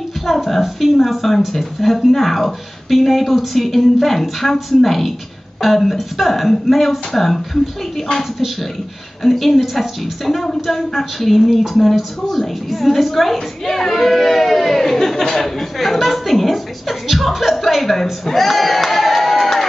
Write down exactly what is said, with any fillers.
Clever female scientists have now been able to invent how to make um, sperm, male sperm, completely artificially and in the test tube. So now we don't actually need men at all, ladies. Isn't this great? Yay! And the best thing is, it's chocolate flavoured.